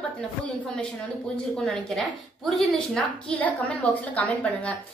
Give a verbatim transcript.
பத்தின full information வந்து புரிஞ்சிருக்கும்னு நினைக்கிறேன். புரிஞ்சிருந்துச்சுன்னா கீழே கமெண்ட் பாக்ஸ்ல கமெண்ட் பண்ணுங்க.